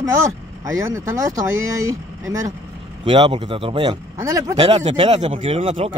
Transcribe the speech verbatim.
Mejor. Ahí donde están los estos, ahí, ahí, ahí mero. Cuidado porque te atropellan. Ándale, espérate, espérate, porque viene una troca.